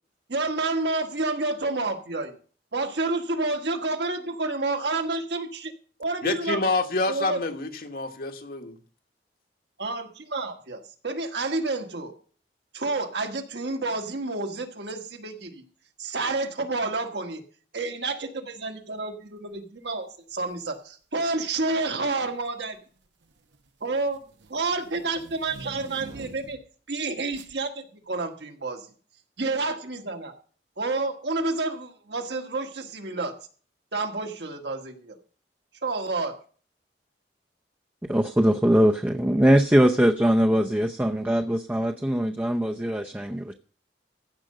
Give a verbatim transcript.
یا من مافیام یا تو مافیایی ما سه روز تو بازی ها کاورت میکنیم آخرم داشته میکشی یکی مافیاست هم بگو یکی مافیاست رو بگو آه کی مافیاست ببین علی بنتو تو اگه تو این بازی موزه تونستی بگیری سرتو بالا کنی عینکتو بزنی کنار بیرون رو بگیری من حسین سام نیستم تو هم شوی خار مادری او کارت دست من شهروندیه ببین بی حیثیتت میکنم تو این بازی گرت میزنم او اونو بذار واسه رشد سیبیلات دمپاش شده تازگی شاغال یا خدا خدا بخیر مرسی واسه جان بازی سامی قلب واسه همتون امیدوارم بازی قشنگی باشه